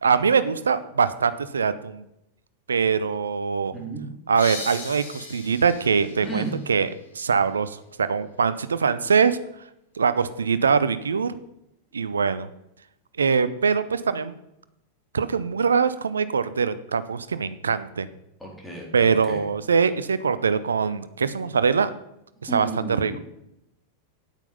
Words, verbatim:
A mí me gusta bastante ese atún, pero Mm. a ver, hay una de costillita que te cuento que sabroso. O sea, con pancito francés, la costillita barbecue y bueno. Eh, pero pues también creo que muy raro es como de cordero, tampoco es que me encante. Ok, ok, ok. Pero ese, ese cordero con queso mozzarella está bastante rico. Mm.